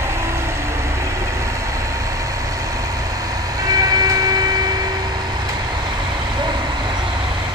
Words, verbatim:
(no speech)